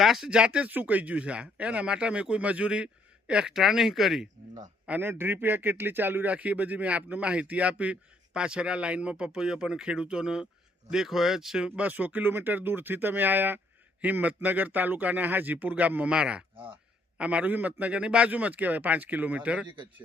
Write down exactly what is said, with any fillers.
ઘાસ જાતે જ સુકાઈ ગયું છે એના માટે મેં કોઈ મજૂરી એક્સ્ટ્રા નહીં કરી અને ડ્રીપ કેટલી ચાલુ રાખી એ બધી મેં આપને માહિતી આપી. પાછળ આ લાઈનમાં પપૈયો પણ ખેડૂતોને દેખાય જ છે. બસો કિલોમીટર દૂરથી તમે આવ્યા હિંમતનગર તાલુકાના હાજીપુર ગામમાં મારા. આ મારું હિંમતનગરની બાજુમાં જ કહેવાય, પાંચ કિલોમીટર.